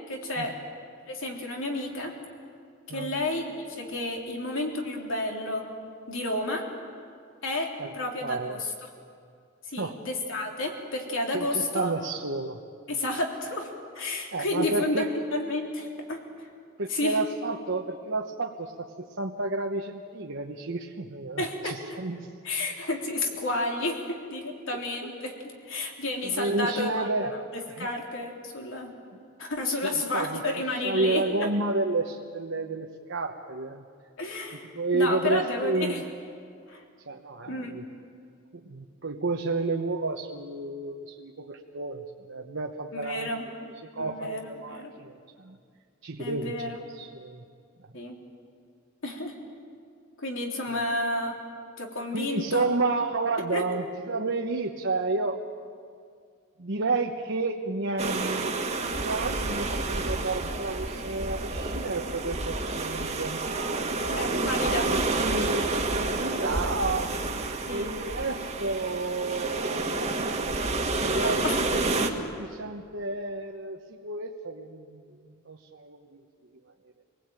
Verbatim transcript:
che c'è, per esempio, una mia amica che lei dice che il momento più bello di Roma è proprio ad agosto. Sì, oh. d'estate, perché ad agosto... Esatto, eh, quindi fondamentalmente... Perché sì. l'asfalto, perché l'asfalto sta a sessanta gradi centigradi, ci si squagli direttamente, vieni saldato con le scarpe sulla... sull'asfalto e rimani lì. La gomma delle, delle, delle scarpe. Poi no, però devo dire... Cioè, no, eh, mm. puoi cuocere le uova su, sui copertoni, su, beh, fa vero, si cofano le macchine, cioè, ci credo. È vero. Sì. Quindi, insomma, ti ho convinto. Insomma, guarda, lì, cioè, io direi che mi hai... sicurezza che non sono convinto di rimanere